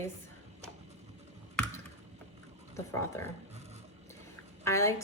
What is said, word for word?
the frother. I like